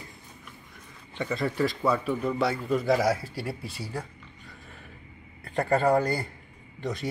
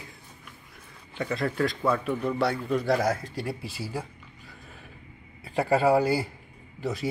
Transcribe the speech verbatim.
Esta casa es tres cuartos, dos baños, dos garajes, tiene piscina. Esta casa vale doscientos.